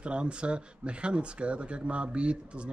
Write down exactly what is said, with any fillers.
stránce mechanické, tak jak má být, to znamená